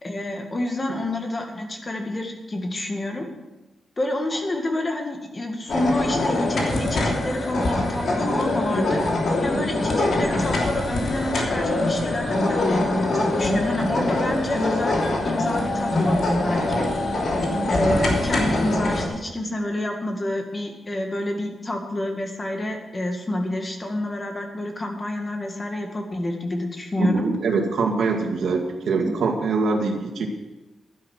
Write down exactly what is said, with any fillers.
Eee, o yüzden onları da öne çıkarabilir gibi düşünüyorum. Böyle onun dışında bir de böyle hani e, sunduğu işte yiyecekleri, içecekleri falan tatlı falan da vardı. Yani böyle içecekleri, tatlıları ön plana çıkaracak bir şeyler de böyle düşünüyorum. Hani orada bence özel imza bir tat var belki. Eee kendi imza işte hiç kimse böyle yapmadığı bir e, böyle bir tatlı vesaire e, sunabilir. İşte onunla beraber böyle kampanyalar vesaire yapabilir gibi de düşünüyorum. Evet, kampanya da güzel. Bir kere bir de kampanyalar da ilgi çekici